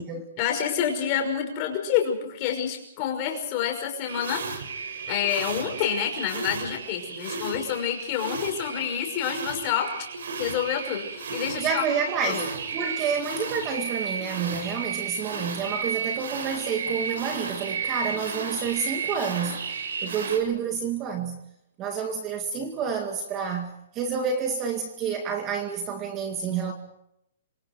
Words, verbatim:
Eu achei seu dia muito produtivo, porque a gente conversou essa semana, é, ontem, né? Que na verdade já é terça. A gente conversou meio que ontem sobre isso e hoje você, ó, resolveu tudo. E deixa eu te Já fui atrás. Porque é muito importante pra mim, né, amiga? Realmente, nesse momento. É uma coisa até que eu conversei com o meu marido. Eu falei, cara, nós vamos ter cinco anos. Porque o Duo, ele dura cinco anos. Nós vamos ter cinco anos pra resolver questões que ainda estão pendentes em relação